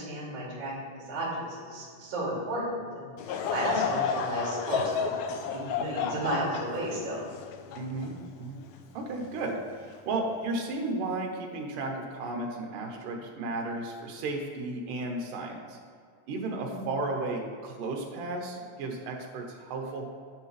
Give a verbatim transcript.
understand why tracking this object is so important and why it's so much more nicer to be millions of miles away still. Mhm, mhm. Okay, good. Well, you're seeing why keeping track of comets and asteroids matters for safety and science. Even a faraway close pass gives experts helpful